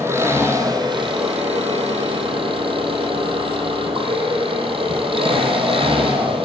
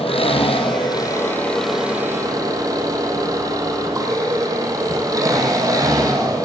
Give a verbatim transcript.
(no speech)